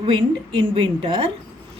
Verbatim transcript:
wind in winter.